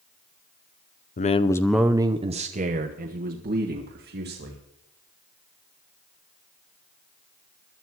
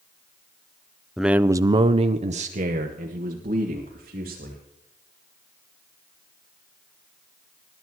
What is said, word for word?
The man was moaning and scared, and he was bleeding profusely.